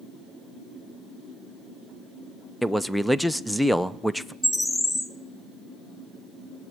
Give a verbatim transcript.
It was religious zeal which